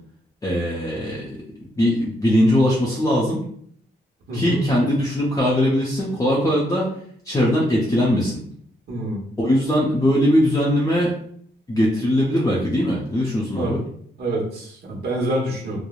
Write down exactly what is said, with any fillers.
Ee, bir bilince ulaşması lazım Hı ki hı. kendi düşünüp karar verebilirsin. Kolay kolay da çevreden etkilenmesin. Hı. O yüzden böyle bir düzenleme getirilebilir belki, değil mi? Ne düşünüyorsun abi? Evet. Evet. Yani benzer düşünüyorum.